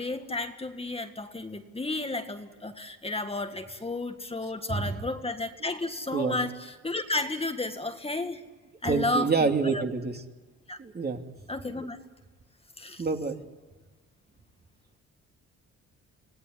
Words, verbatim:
create time to be and talking with me like a, uh, in about like food, fruits, or a group project. Thank you so Yeah. much. We will continue this, okay? I Thank you. love Yeah, you. you I will love continue this. Yeah. Okay, bye bye. Bye bye.